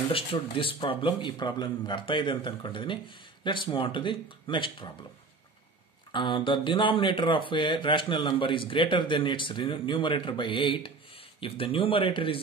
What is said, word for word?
Understood this problem. ಈ problem ನಿಮ್ಗೆ ಅರ್ಥ ಇದೆ ಅಂತ ಅನ್ಕೊಂಡಿದ್ದೀನಿ. Let's move on to the next problem. Uh, the denominator of a rational number is greater than its numerator by eight. If the numerator is